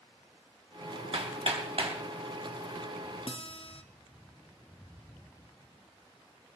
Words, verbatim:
(no speech)